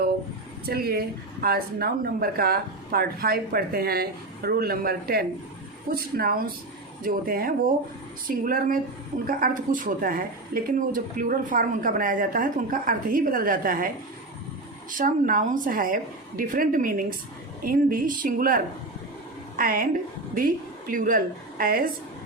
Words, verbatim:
तो चलिए आज नाउन नंबर का पार्ट फाइव पढ़ते हैं। Rule number ten. कुछ नाउन्स जो होते हैं वो सिंगुलर में उनका अर्थ कुछ होता है, लेकिन वो जब प्लूरल फॉर्म उनका बनाया जाता है तो उनका अर्थ ही बदल जाता है। Some nouns have different meanings in the singular and the plural as